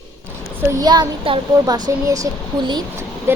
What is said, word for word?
so yeah আমি তারপর বাসায় নিয়ে এসে খুলি, দেন